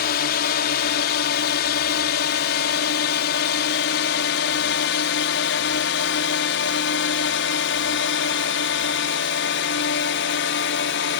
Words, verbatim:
(no speech)